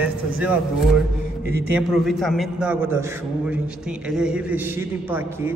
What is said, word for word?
zelador, ele tem aproveitamento da água da chuva, a gente tem, ele é revestido em plaquete.